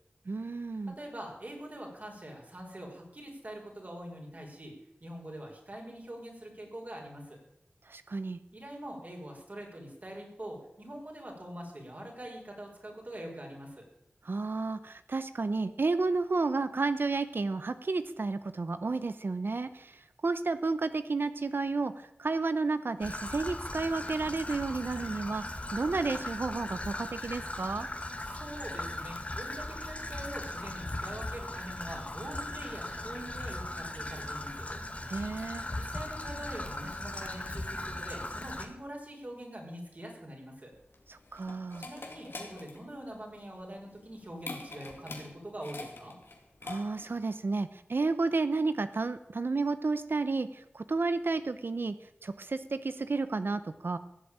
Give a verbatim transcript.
うーん。例えば、英語では感謝や賛成をはっきり伝えることが多いのに対し、日本語では控えめに表現する傾向があります。確かに。依頼も英語はストレートに伝える一方、日本語では遠回しで柔らかい言い方を使うことがよくあります。ああ、確かに英語の方が感情や意見をはっきり伝えることが多いですよね。こうした文化的な違いを会話の中で自然に使い分けられるようになるには、どんな練習方法が効果的ですか？そうですね。文化的な違いを自然に使い分けるためには、ロールプレイや教育がよく活用されています。へえ。実際の会話例を話しながら練習することで、その言語らしい表現が身につきやすくなります。そっか。ちなみに、英語でどのような場面や話題の時に表現の違いを感じることが多いですか？ああ、そうですね。英語で何かた頼み事をしたり、断りたい時に直接的すぎるかなとか、